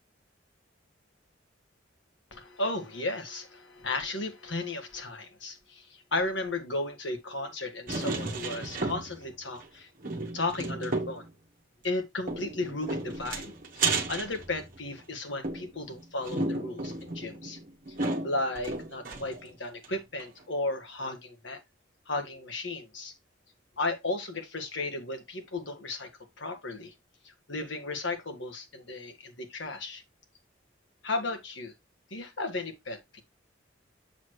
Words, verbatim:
Oh, yes, actually, plenty of times. I remember going to a concert and someone was constantly talk, talking on their phone. It completely ruined the vibe. Another pet peeve is when people don't follow the rules in gyms, like not wiping down equipment or hogging ma- hogging machines. I also get frustrated when people don't recycle properly, leaving recyclables in the in the trash. How about you? Do you have any pet peeve?